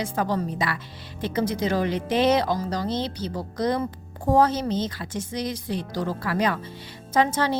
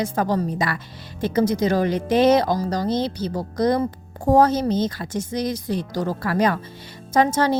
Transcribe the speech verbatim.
써봅니다. 뒤꿈치 들어 올릴 때 엉덩이, 비복근, 코어 힘이 같이 쓰일 수 있도록 하며 천천히